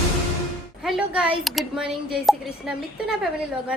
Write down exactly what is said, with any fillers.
Hello guys, good morning, Jay Shri Krishna. મિત્તુના family લોગમાં